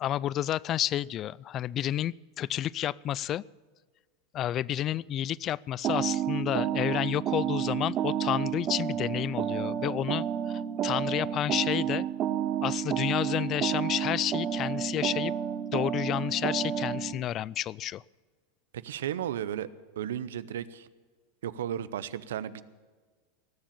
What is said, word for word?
Ama burada zaten şey diyor, hani birinin kötülük yapması e, ve birinin iyilik yapması aslında evren yok olduğu zaman o Tanrı için bir deneyim oluyor. Ve onu Tanrı yapan şey de aslında dünya üzerinde yaşanmış her şeyi kendisi yaşayıp doğruyu yanlış her şeyi kendisinin öğrenmiş oluşu. Peki şey mi oluyor böyle ölünce direkt yok oluyoruz başka bir tane bir